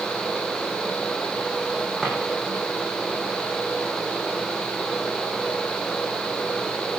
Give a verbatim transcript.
(no speech)